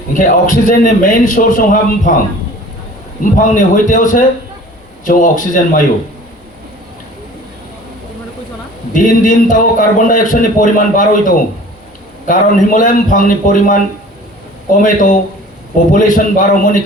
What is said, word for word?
इनके ऑक्सीजन ने main source हम मफां मफां ने होते से जो ऑक्सीजन मायो दिन दिन ताओ कार्बन डाइऑक्साइड नि परिमाण बारोई तो कारण हिमालय मफां नि परिमाण कमे तो पपुलेशन बारो मनि